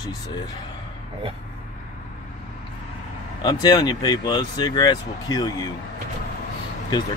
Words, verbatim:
She said. Yeah. I'm telling you people, those cigarettes will kill you. Because they're